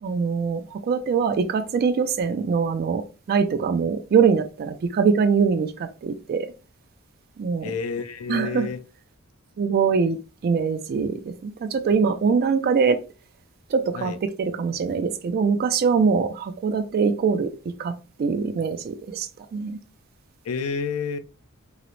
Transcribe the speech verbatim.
あの、函館はイカ釣り漁船のあの、ライトがもう夜になったらビカビカに海に光っていて、もへえ。う、すごいイメージですね。ただちょっと今温暖化でちょっと変はい。わってきてるかもしれないですけど、昔はもう函館イコールイカっていうイメージでしたね。ええ。